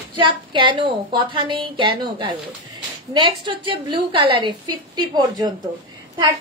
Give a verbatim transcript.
চুপচাপ কেন, কথা নেই কেন কারো। নেক্সট হচ্ছে ব্লু কালারে ফিফটি পর্যন্ত।